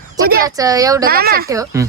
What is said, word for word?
चिखलाचं एवढं लक्षात ठेव.